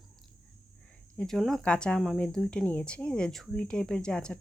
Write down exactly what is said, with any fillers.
এর জন্য কাঁচা আম আমি দুইটা নিয়েছি। যে ঝুড়ি টাইপের যে আচার